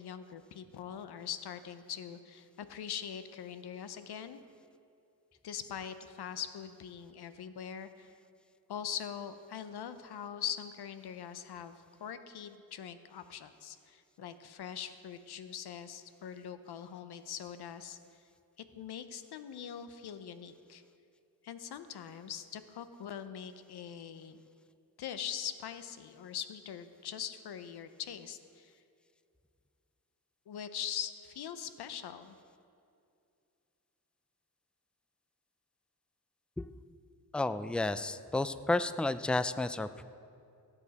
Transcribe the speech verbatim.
younger people are starting to appreciate carinderias again, despite fast food being everywhere. Also, I love how some carinderias have quirky drink options, like fresh fruit juices or local homemade sodas. It makes the meal feel unique. And sometimes the cook will make a dish spicy or sweeter just for your taste, which feels special. Oh, yes, those personal adjustments are